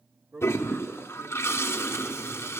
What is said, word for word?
Bro.